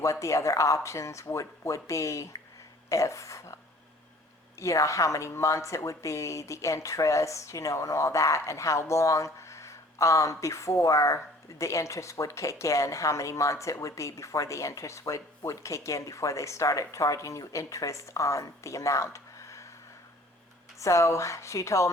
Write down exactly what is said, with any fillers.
what the other options would, would be, if, you know, how many months it would be, the interest, you know, and all that, and how long um, before the interest would kick in, how many months it would be before the interest would, would kick in, before they started charging you interest on the amount. So she told me